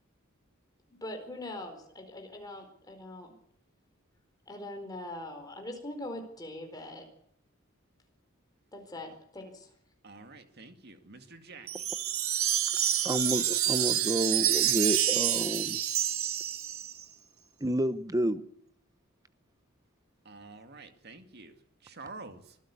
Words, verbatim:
But who knows? I, I, I don't, I don't, I don't know. I'm just gonna go with David. That's it. Thanks. All right, thank you. Mister Jackie. I'm gonna, I'm gonna go with um, Lil Duke. All right, thank you. Charles.